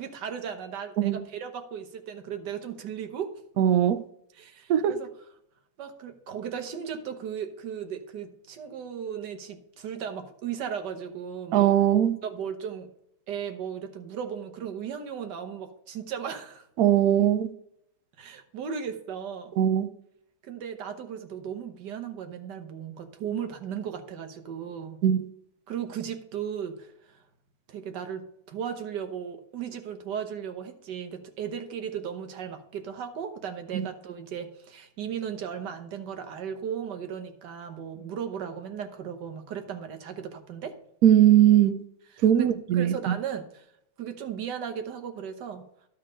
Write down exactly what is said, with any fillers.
이게 다르잖아. 나 어, 내가 배려받고 있을 때는 그래도 내가 좀 들리고 어, 그래서 막 그, 거기다 심지어 또 그 그 그 그 친구네 집 둘 다 막 의사라 가지고 막 어, 누가 뭘 좀 애 뭐 이렇게 물어보면 그런 의학 용어 나오면 막 진짜 막 어, 모르겠어. 어, 근데 나도 그래서 너 너무 미안한 거야. 맨날 뭔가 도움을 받는 것 같아가지고. 음, 그리고 그 집도 되게 나를 도와주려고, 우리 집을 도와주려고 했지. 근데 애들끼리도 너무 잘 맞기도 하고, 그다음에 음, 내가 또 이제 이민 온 지 얼마 안 된 걸 알고, 막 이러니까 뭐 물어보라고 맨날 그러고 막 그랬단 말이야. 자기도 바쁜데. 음, 좋은 근데 그래서 것이네. 나는 그게 좀 미안하기도 하고 그래서